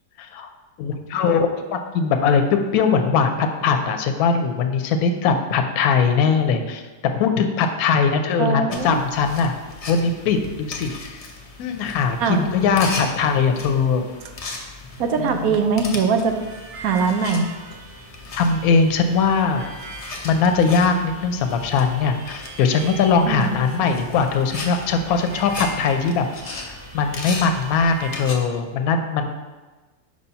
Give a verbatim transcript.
โอ้ยเธออยากกินแบบอะไรเปรี้ยวๆหวานๆผัดผัดอ่ะฉันว่าอูวันนี้ฉันได้จัดผัดไทยแน่เลยแต่พูดถึงผัดไทยนะเธอโอ้ร้านประจำฉันน่ะวันนี้ปิดดูสิอืมหากินก็อ่ะยากผัดไทยอ่ะเธอแล้วจะทำเองไหมหรือว่าจะหาร้านใหม่ทำเองฉันว่ามันน่าจะยากนิดนึงสำหรับฉันเนี่ยเดี๋ยวฉันก็จะลองหาร้านใหม่ดีกว่าเธอฉันชอบฉันเพราะฉันชอบผัดไทยที่แบบมันไม่มันมากเลยเธอมันนั่นมัน